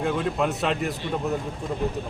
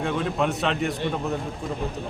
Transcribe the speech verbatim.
పని స్టార్ట్ చేసుకుంటూ మొదలు పెట్టుకుంటూ పోతున్నాం.